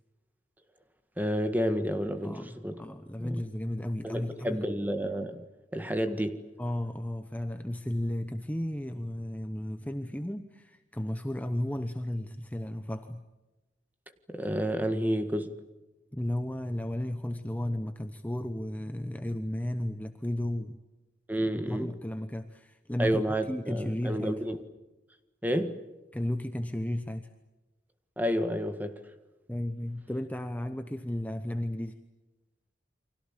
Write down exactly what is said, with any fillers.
آه جامد أوي اه الأفينجرز برضه. اه الافنجرز جامد قوي أنك قوي بتحب قوي. ال- الحاجات دي. اه اه فعلا، بس اللي كان فيه آه، فيلم فيهم كان مشهور قوي، هو اللي شهر السلسلة انا فاكره. آه أنهي جزء؟ اللي هو الاولاني خالص، اللي هو لما كان ثور وايرون مان وبلاك ويدو وهالك، امم. لما كان لما أيوه كان معاك، لوكي كان آه شرير كانوا ساعتها. جامدين. إيه؟ كان لوكي كان شرير ساعتها. أيوه أيوه فاكر. ايوه ايوه. طب انت عاجبك ايه في الافلام الانجليزي؟